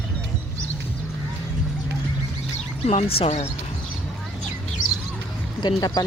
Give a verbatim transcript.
Mamsar. Ganda pala.